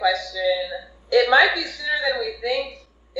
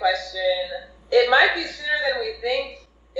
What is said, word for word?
question. It might be sooner than we think.